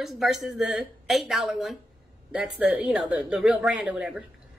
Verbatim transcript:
versus the eight dollar one. That's the, you know, the, the real brand or whatever.